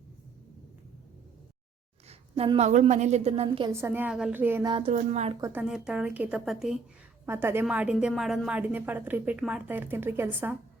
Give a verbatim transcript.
ನನ್ನ ಮಗಳು ಮನೇಲಿದ್ದರೆ ನನ್ನ ಕೆಲಸನೇ ಆಗಲ್ರಿ. ಏನಾದರೂ ಒಂದು ಮಾಡ್ಕೊತಾನೆ ಇರ್ತಾಳೆ ಕಿತಾಪತಿ. ಮತ್ತು ಅದೇ ಮಾಡಿಂದೇ ಮಾಡೋದು ಮಾಡಿಂದೇ ಪಡಕ್ಕೆ ರಿಪೀಟ್ ಮಾಡ್ತಾ ಇರ್ತೀನಿ ರೀ ಕೆಲಸ.